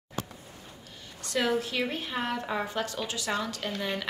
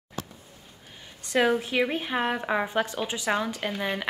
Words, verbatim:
So here we have our Flex ultrasound, and then